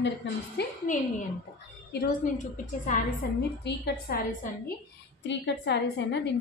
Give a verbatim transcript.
అందరికి నమస్తే, నేను మీ అంత. ఈరోజు నేను చూపించే శారీస్ అన్నీ త్రీ కట్ శారీస్ అండి. త్రీ కట్ శారీస్ అయినా దీని